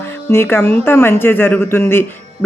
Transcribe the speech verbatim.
నీకంతా మంచి జరుగుతుంది.